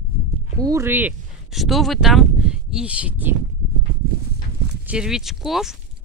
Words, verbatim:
Куры, что вы там ищете? Червячков?